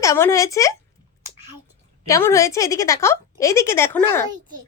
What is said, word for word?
কেমন হয়েছে? কেমন হয়েছে? এদিকে দেখাও, এইদিকে দেখো না।